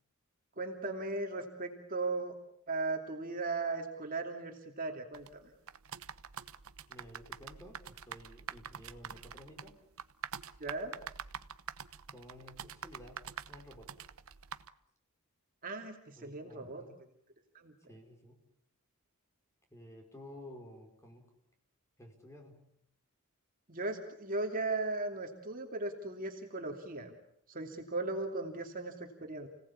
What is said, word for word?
Cuéntame respecto a tu vida escolar universitaria, cuéntame. Mira, yo te cuento, soy ingeniero en mecatrónica ¿Ya? con especialidad en robótica. Ah, especialidad en Entonces, robótica, qué interesante. sí, sí, sí. Que tú, ¿cómo que has estudiado? Yo, est- yo ya no estudio, pero estudié psicología. Soy psicólogo con diez años de experiencia.